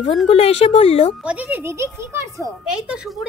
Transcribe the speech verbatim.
বোনগুলো এসে বলল, ও দিদি দিদি কি করছো? এই তো শুভর